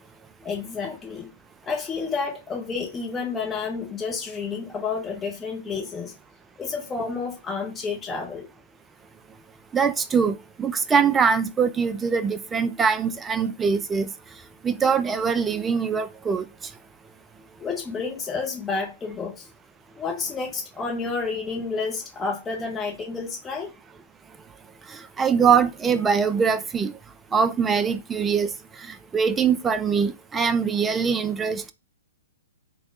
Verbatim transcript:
Exactly. I feel that a way even when I'm just reading about a different places. It's a form of armchair travel. That's true. Books can transport you to the different times and places without ever leaving your coach. Which brings us back to books. What's next on your reading list after The Nightingale's Cry? I got a biography of Mary Curious waiting for me. I am really interested